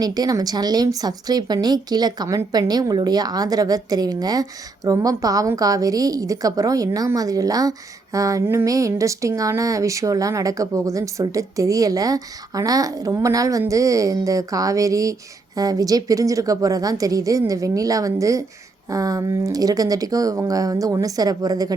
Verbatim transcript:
பண்ணிட்டு நம்ம சேனலையும் சப்ஸ்கிரைப் பண்ணி கீழே கமெண்ட் பண்ணி உங்களுடைய ஆதரவை தெரிவிங்க. ரொம்ப பாவம் காவேரி. இதுக்கப்புறம் என்ன மாதிரிலாம் இன்னுமே இன்ட்ரெஸ்டிங்கான விஷயம்லாம் நடக்க போகுதுன்னு சொல்லிட்டு தெரியலை. ஆனால் ரொம்ப நாள் வந்து இந்த காவேரி விஜய் பிரிஞ்சிருக்க போகிறதான் தெரியுது. இந்த வெண்ணிலா வந்து இருக்கந்தட்டிக்கும் இவங்க வந்து ஒன்று சேர போகிறது